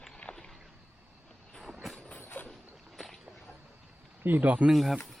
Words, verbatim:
อีกดอกหนึ่งครับ